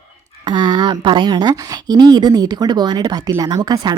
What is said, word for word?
പറയുകയാണ്, ഇനി ഇത് നീട്ടിക്കൊണ്ട് പോകാനായിട്ട് പറ്റില്ല, നമുക്ക് ആ